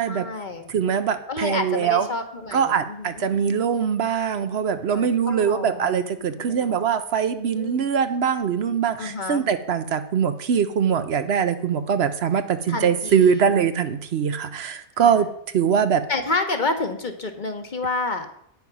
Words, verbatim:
แบบใช่ถึงแม้แบบก็แพเลยอาจจะไม่แล้วได้ชอบเท่านั้นก็อาจอาจจะมีล่มบ้างเพราะแบบเราไม่รู้เลยว่าแบบอะไรจะเกิดขึ้นเช่นแบบว่าไฟล์บินเลื่อนบ้างหรือนู่นบ้างอะฮะซึ่งแตกต่างจากคุณหมวกที่คุณหมวกอยากได้อะไรคุณหมวกก็แบบสามารถตัดสินใจทันทีซื้อได้เลยทันทีค่ะก็ถือว่าแบบแต่ถ้าเกิดว่าถึงจุดจุดหนึ่งที่ว่า